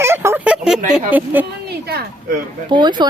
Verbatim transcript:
มุมไหนครับมุมนี้จ้ะเออปุ้ยฝน